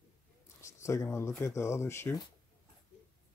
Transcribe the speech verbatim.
Just taking a look at the other shoe.